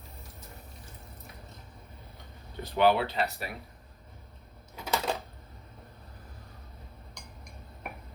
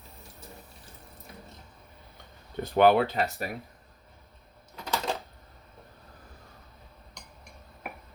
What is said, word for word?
Just while we're testing.